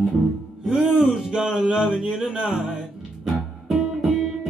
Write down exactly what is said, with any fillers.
Who's gonna love you tonight?